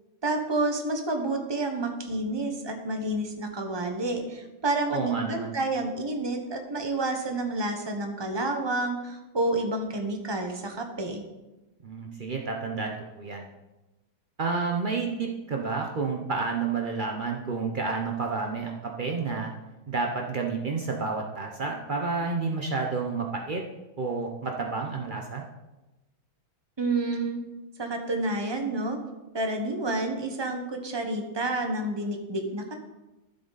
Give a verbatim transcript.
Tapos mas mabuti ang makinis at malinis na kawali para Oo maging nga naman. pantay ang init at maiwasan ang lasa ng kalawang o ibang kemikal sa kape. Hmm, sige, tatandaan ko po 'yan. Ah, may tip ka ba kung paano malalaman kung gaano karami ang kape na dapat gamitin sa bawat tasa para hindi masyadong mapait o matabang ang lasa? Hmm, sa katunayan 'no, karaniwan isang kutsarita ng dinikdik na